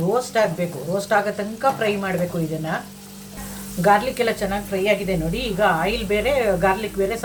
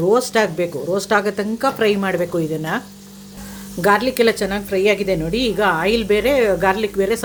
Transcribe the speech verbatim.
Roast ಆಗಬೇಕು. Roast ಆಗೋ ತನಕ ಫ್ರೈ ಮಾಡಬೇಕು ಇದನ್ನು. ಗಾರ್ಲಿಕ್ ಎಲ್ಲ ಚೆನ್ನಾಗಿ ಫ್ರೈ ಆಗಿದೆ ನೋಡಿ. ಈಗ ಆಯಿಲ್ ಬೇರೆ ಗಾರ್ಲಿಕ್ ಬೇರೆ